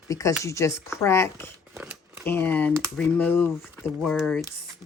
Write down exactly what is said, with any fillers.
because you just crack and remove the words